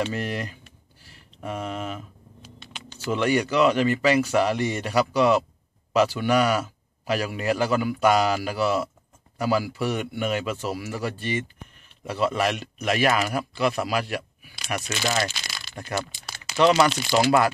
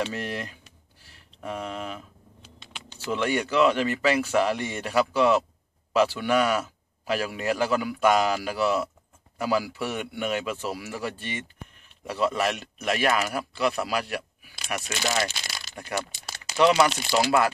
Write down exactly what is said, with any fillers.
มีส่วนละเอียดก็จะมีแป้งสาลีนะครับก็ปลาทูน่ามายองเนสแล้วก็น้ำตาลแล้วก็น้ำมันพืชเนยผสมแล้วก็ยีสต์แล้วก็หลายหลายอย่างนะครับก็สามารถจะหาซื้อได้นะครับก็ประมาณสิบสองบาท